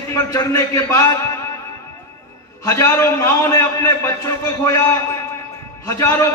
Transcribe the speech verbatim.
पर चढ़ने के बाद हजारों माओं ने अपने बच्चों को खोया, हजारों